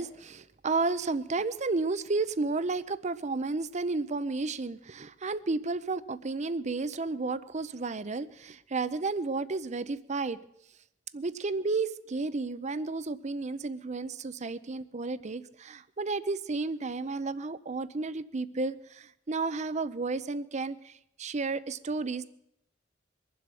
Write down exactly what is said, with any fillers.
Uh, sometimes the news feels more like a performance than information, and people from opinion based on what goes viral rather than what is verified, which can be scary when those opinions influence society and politics. But at the same time, I love how ordinary people now have a voice and can share stories